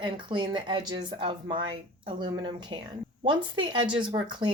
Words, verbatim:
and clean the edges of my aluminum can. Once the edges were clean,